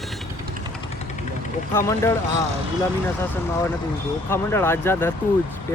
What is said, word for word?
ઓખા મંડળ હા ગુલામીના શાસનમાં આવવા નથી દીધું. ઓખા મંડળ આઝાદ હતું જ.